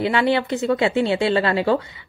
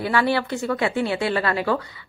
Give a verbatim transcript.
नानी अब किसी को कहती नहीं है तेल लगाने को,